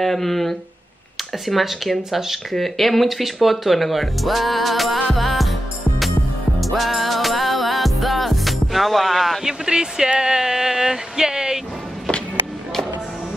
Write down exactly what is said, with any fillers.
um, assim mais quentes, acho que é muito fixe para o outono agora. Olá! E a Patrícia! Yay!